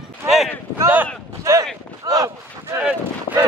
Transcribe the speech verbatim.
Hey, go, hey, go, hey, hey.